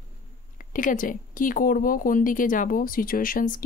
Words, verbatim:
ঠিক আছে, কি করব, কোন দিকে যাব, সিচুয়েশনস